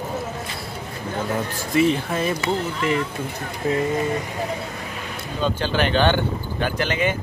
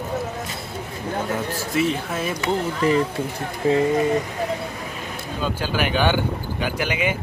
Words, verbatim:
नब्ज़ी है बूंदे तुझको। तो अब चल रहे हैं घर घर चलेंगे।